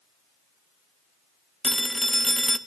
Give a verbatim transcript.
(no speech)